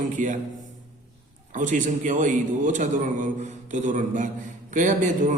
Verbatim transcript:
સંખ્યા ઓછી સંખ્યા હોય તો ઓછા ધોરણ વાળું તો ધોરણ બાર. કયા બે ધોરણ